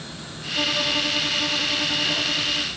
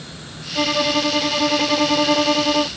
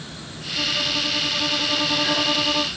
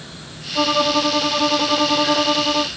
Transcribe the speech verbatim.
(no speech)